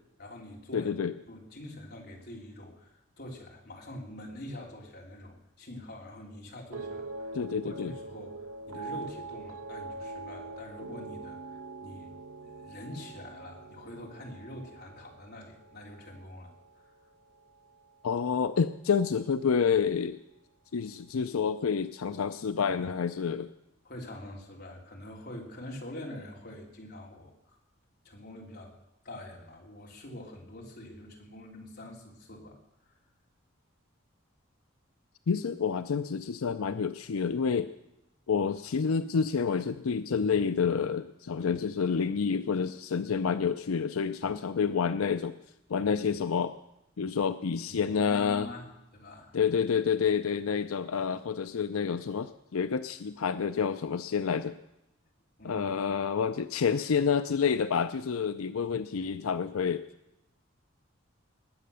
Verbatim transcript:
然后你做对对对，精神上给自己一种做起来，马上猛的一下做起来的那种信号，然后你一下做起来，对对对对，之后你的肉体动了，那你就失败了。但如果你的你人起来了，你回头看你肉体还躺在那里，那就成功了。哦，哎，这样子会不会意思就是说会常常失败呢？还是会常常失败，可能会可能熟练的人会经常我成功率比较大一点吧。我试过很多次，也就成功了这么三四次吧。其实哇，这样子其实还蛮有趣的，因为我其实之前我也是对这类的，好像就是灵异或者是神仙蛮有趣的，所以常常会玩那种玩那些什么，比如说笔仙啊，啊，对吧？对对对对对对，那一种呃，或者是那种什么有一个棋盘的叫什么仙来着？嗯，呃，忘记钱仙啊之类的吧，就是你问问题，他们会